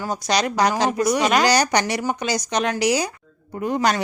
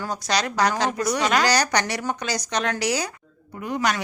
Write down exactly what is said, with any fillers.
ఒకసారి బాగా ఇప్పుడు పన్నీర్ ముక్కలు వేసుకోవాలండి. ఇప్పుడు మనం